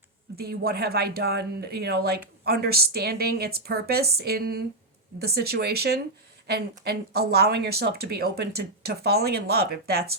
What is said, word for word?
the what have I done, you know, like understanding its purpose in the situation and and allowing yourself to be open to, to falling in love if that's